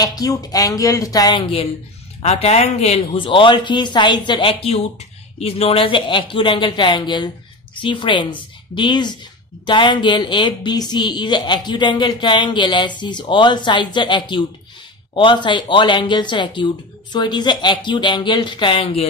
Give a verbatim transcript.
acute angled triangle. A triangle whose all three sides are acute is known as an acute angled triangle. See friends, this triangle A B C is an acute angled triangle as is all sides are acute. All side, all angles are acute. So it is an acute angled triangle.